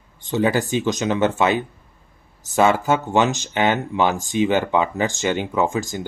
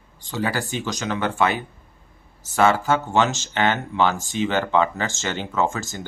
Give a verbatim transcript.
So let us see question number five. Sarthak, Vansh and Mansi were partners sharing profits in the